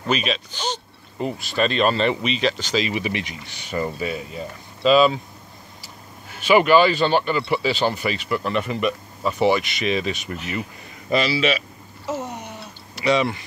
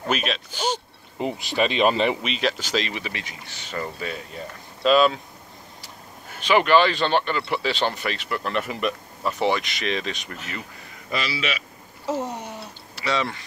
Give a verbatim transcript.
we get, oh, steady on now, we get to stay with the midgies. So there, yeah. Um, so guys, I'm not going to put this on Facebook or nothing, but I thought I'd share this with you. And, uh, oh. um,